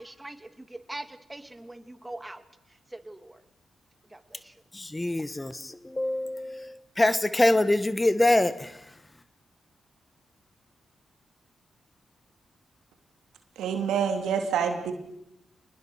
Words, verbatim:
It's strange if you get agitation when you go out, said the Lord. God bless you. Jesus. Pastor Kayla, did you get that? Amen. Yes, I did.